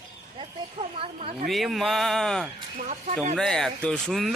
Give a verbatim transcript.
তোমরা এত সুন্দর